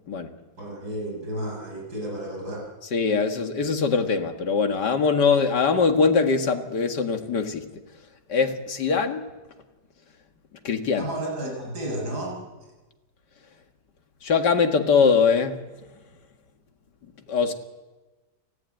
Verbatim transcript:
Bueno. Bueno, el tema tela para cortar. Sí, eso es, eso es otro tema, pero bueno, hagámonos, hagamos de cuenta que esa, eso no, no existe. Es Zidane, Cristiano. Estamos hablando de puntero, ¿no? Yo acá meto todo, ¿eh? Os...